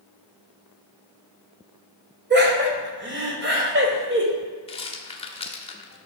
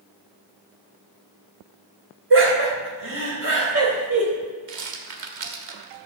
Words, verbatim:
(no speech)